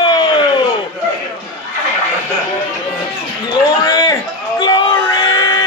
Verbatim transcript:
Glory!